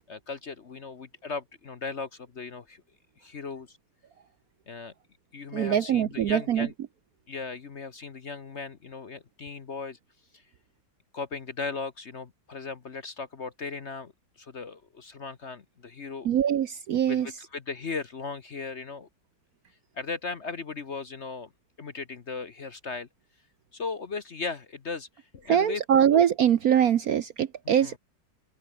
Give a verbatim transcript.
uh, culture. We know we adopt you know dialogues of the you know he- heroes. Uh, you may Yeah, have seen the definitely, young young definitely. yeah, you may have seen the young men, you know, young teen boys copying the dialogues. You know, for example, let's talk about Tere Naam. So the Salman Khan, the hero, Yes, with with yes. with the hair, long hair. You know, at that time everybody was you know imitating the hairstyle. So obviously, yeah, it does. And Films ways. always influences. It is